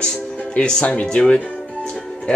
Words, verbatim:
each time you do it.